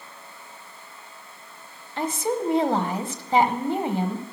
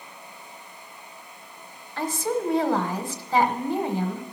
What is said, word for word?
I soon realized that Miriam